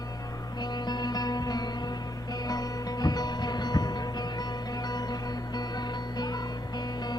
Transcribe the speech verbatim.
(no speech)